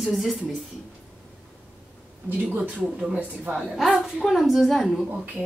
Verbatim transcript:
So it's just messy. Did you go through domestic violence? Ah, kulikuwa na mzozano. Okay.